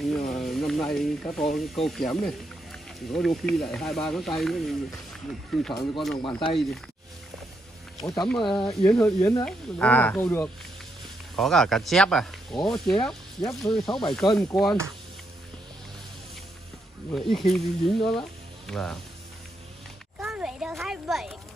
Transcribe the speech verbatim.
Nhưng mà năm nay các con câu kém này, chỉ có đôi khi lại hai ba ngón tay nữa, thì thoảng con bằng bàn tay thì có tấm uh, yến hơn yến đấy, à, câu được. Có cả cá chép à? Có chép, chép với sáu bảy cân con. Ít khi dính nó lắm. Vâng. Con phải được hai mươi bảy